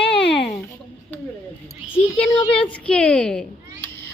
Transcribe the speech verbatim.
হ্যাঁ চিকেন হবে আজকে।